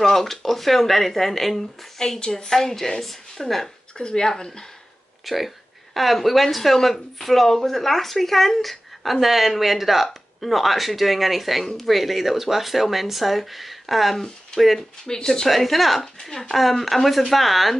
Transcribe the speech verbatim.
vlogged or filmed anything in ages. Ages, doesn't it? It's because we haven't. True. Um, we went to film a vlog, was it last weekend? And then we ended up not actually doing anything really that was worth filming, so um, we didn't, didn't put anything up. Yeah. Um, and with the van,